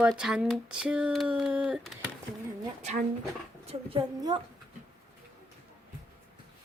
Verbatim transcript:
잔츠 잠시만요. 잔 잠시만요.